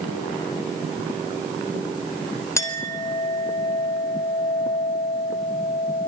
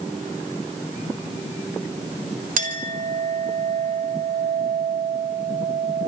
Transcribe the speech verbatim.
(no speech)